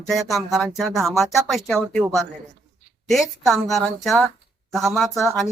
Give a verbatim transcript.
या कामगारांच्या घामाच्या पैशावरती उभारलेले आहेत. तेच कामगारांच्या घामाचं आणि